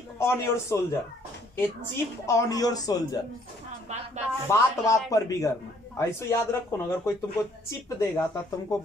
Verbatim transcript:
On your soldier, a chip on your soldier, बात बात पर बिगड़ना। ऐसे याद रखो ना, अगर कोई तुमको चिप देगा तो तुमको